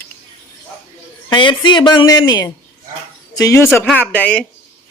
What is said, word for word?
ให้ เอฟ ซี เบิ่งแน่นี่สิอยู่สภาพใด